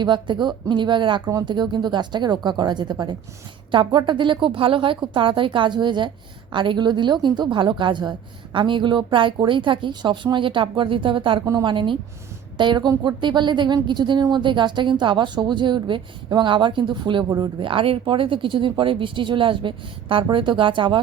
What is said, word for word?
Mealybug থেকেও মিলিবাগের আক্রমণ থেকেও কিন্তু গাছটাকে রক্ষা করা যেতে পারে। টাপঘরটা দিলে খুব ভালো হয়, খুব তাড়াতাড়ি কাজ হয়ে যায়, আর এগুলো দিলেও কিন্তু ভালো কাজ হয়। আমি এগুলো প্রায় করেই থাকি, সবসময় যে টাপঘর দিতে হবে তার কোনো মানে নেই। তাই এরকম করতেই পারলে দেখবেন কিছুদিনের মধ্যে গাছটা কিন্তু আবার সবুজ হয়ে উঠবে এবং আবার কিন্তু ফুলে ভরে উঠবে। আর এরপরে তো কিছুদিন পরে বৃষ্টি চলে আসবে, তারপরে তো গাছ আবার